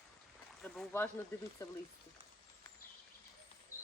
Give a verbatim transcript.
Треба уважно дивитися в листі.